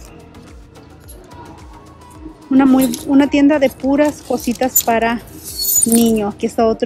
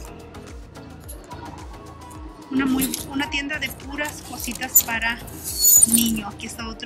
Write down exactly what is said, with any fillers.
Una, muy, una tienda de puras cositas para niños, que está otro